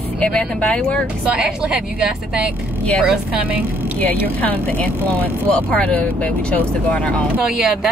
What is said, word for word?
mm-hmm. at Bath and Body Works. So I actually have you guys to thank yeah, for us coming. Yeah, you're kind of the influence, well, a part of it, but we chose to go on our own. So yeah, that's